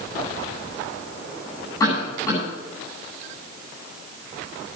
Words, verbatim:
(no speech)